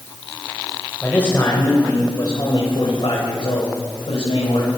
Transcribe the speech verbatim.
By this time, Newton was only forty-five years old, but his main work